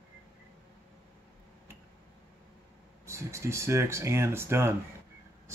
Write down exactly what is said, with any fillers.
sixty-six, and it's done.